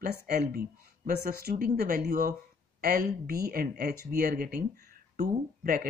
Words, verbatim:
plus L B. By substituting the value of L, B and H, we are getting two bracket